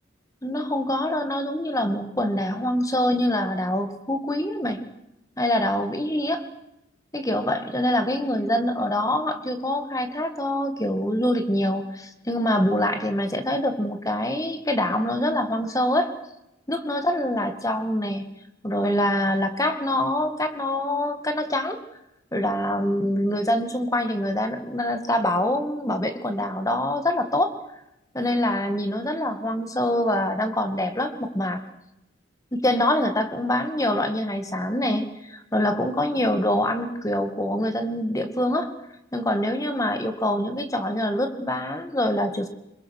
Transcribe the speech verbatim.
Nó không có đâu, nó giống như là một quần đảo hoang sơ như là đảo Phú Quý á mày, hay là đảo Vĩnh Hy á, cái kiểu vậy. Cho nên là cái người dân ở đó họ chưa có khai thác có kiểu du lịch nhiều, nhưng mà bù lại thì mày sẽ thấy được một cái cái đảo nó rất là hoang sơ ấy, nước nó rất là trong này, rồi là là cát nó cát nó cát nó trắng, rồi là người dân xung quanh thì người ta ta ta bảo bảo vệ quần đảo đó rất là tốt, cho nên là nhìn nó rất là hoang sơ và đang còn đẹp lắm, mộc mạc. Trên đó thì người ta cũng bán nhiều loại như hải sản này, rồi là cũng có nhiều đồ ăn kiểu của người dân địa phương á. Nhưng còn nếu như mà yêu cầu những cái trò như là lướt ván rồi là trượt